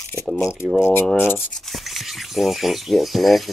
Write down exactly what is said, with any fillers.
Got the monkey rolling around, doing some, getting some action.